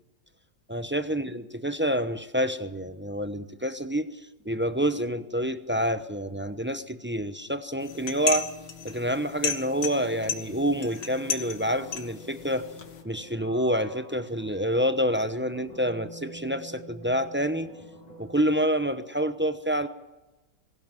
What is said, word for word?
أنا شايف إن الانتكاسة مش فشل، يعني هو الانتكاسة دي بيبقى جزء من طريق التعافي. يعني عند ناس كتير الشخص ممكن يقع، لكن أهم حاجة إن هو يعني يقوم ويكمل ويبقى عارف إن الفكرة مش في الوقوع، الفكرة في الإرادة والعزيمة، إن أنت ما تسيبش نفسك تضيع تاني. وكل مرة ما بتحاول تقف فيها على